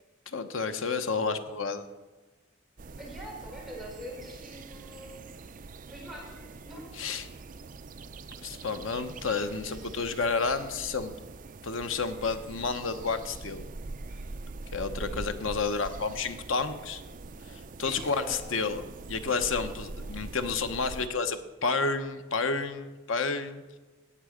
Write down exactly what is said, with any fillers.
Então, tá que saber se ela vais porrada. Ah, yeah, tá bem, mas às vezes depois mato. Não. Se pá, mano, tá, não sei porque eu estou a jogar Arams, sempre, fazemos sempre a demanda do Art Steel. Que é outra coisa que nós adoramos. Vamos cinco tanques, todos com Art Steel. E aquilo é sempre, metemos o som no máximo e aquilo é sempre pão, pão, pão.